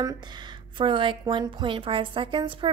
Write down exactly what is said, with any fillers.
for like one point five seconds per